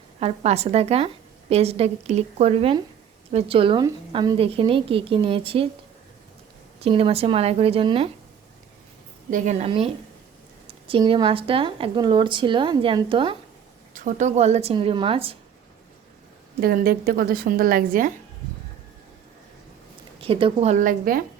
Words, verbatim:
আর পাশে থাকা পেজটাকে ক্লিক করবেন। এবার চলুন আমি দেখে নিই কী কী নিয়েছি চিংড়ি মাছের মালাইকারির জন্যে। দেখেন আমি চিংড়ি মাছটা একদম লোড ছিল, জ্যান্ত ছোট গলদা চিংড়ি মাছ। দেখেন দেখতে কত সুন্দর লাগছে, খেতেও খুব ভালো লাগবে।